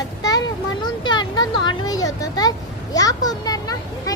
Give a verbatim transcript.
तर म्हणून ते अन्न नॉनव्हेज होतं. तर या कोंबड्यांना